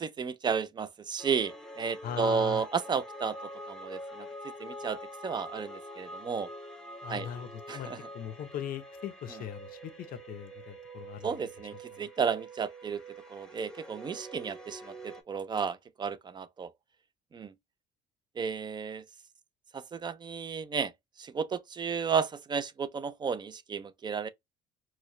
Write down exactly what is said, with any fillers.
ついつい見ちゃいますし、えっと、ああ。朝起きた後とかもですね、なんかついつい見ちゃうって癖はあるんですけれども、はああ、い。なるほど。つまり結構もうほんとに癖として、うん。あの、染み付いちゃってるみたいなところがあるような気そうですね、がしますね。気づいたら見ちゃってるってところで、結構無意識にやってしまってるところが結構あるかなと。うん。で、さすがにね、仕事中はさすがに仕事の方に意識向けられ